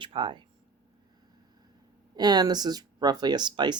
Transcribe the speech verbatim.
pie. And this is roughly a spicy